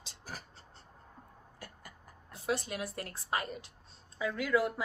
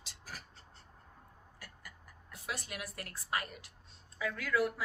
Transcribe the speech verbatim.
First learners then expired. I rewrote my